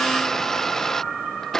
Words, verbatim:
(no speech)